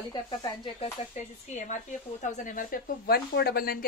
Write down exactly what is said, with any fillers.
type का fan check कर सकते हैं जिसकी एमआरपी है फोर थाउजेंड एमआरपी आपको वन फोर डबल नाइन